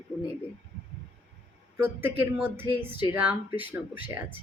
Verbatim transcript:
নেবে। প্রত্যেকের মধ্যেই শ্রীরামকৃষ্ণ বসে আছে।